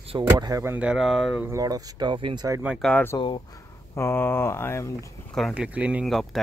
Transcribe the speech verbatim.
So what happened, there are a lot of stuff inside my car, so uh, I am currently cleaning up that.